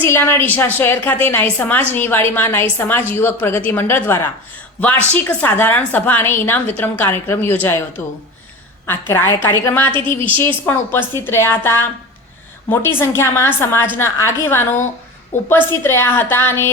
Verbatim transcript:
જિલ્લાના ડીસા શહેર ખાતે નાઈ સમાજની વાડીમાં નાઈ સમાજ યુવક પ્રગતિ મંડળ દ્વારા વાર્ષિક સાધારણ સભા અને ઇનામ વિતરણ કાર્યક્રમ યોજાયો હતો। આ કાર્યક્રમમાં અતિથિ વિશેષ પણ ઉપસ્થિત રહ્યા હતા। મોટી સંખ્યામાં સમાજના આગેવાનો ઉપસ્થિત રહ્યા હતા અને